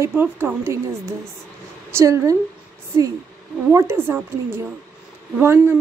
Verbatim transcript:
type of counting is this? Children, see what is happening here. One number